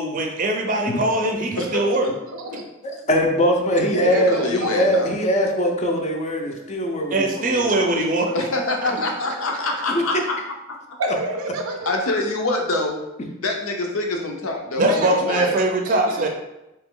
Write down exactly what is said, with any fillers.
when everybody called him, he could still work. And boss man, he asked, he asked, he asked what color they wear and still wear what and still wear what he wanted. I tell you what though, that nigga singing some top though. That's boss man's favorite top set.